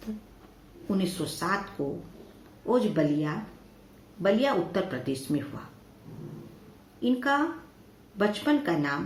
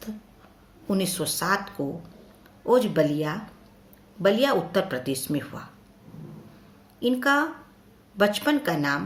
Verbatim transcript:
उन्नीस सौ सात को ओज बलिया बलिया उत्तर प्रदेश में हुआ। इनका बचपन का नाम